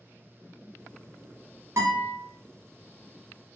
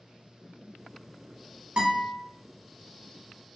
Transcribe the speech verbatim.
(no speech)